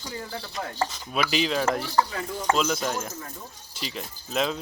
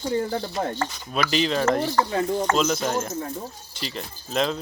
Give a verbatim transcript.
Rail ਦਾ ਡੱਬਾ ਹੈ ਜੀ, ਵੱਡੀ ਵੈੜ ਹੈ ਜੀ, ਫੁੱਲ ਸਾਈਜ਼ ਹੈ। ਠੀਕ ਹੈ ਜੀ, ਲੈ